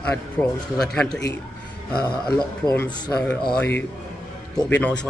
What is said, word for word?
I had prawns because I tend to eat uh, a lot of prawns, so I thought it'd be a nice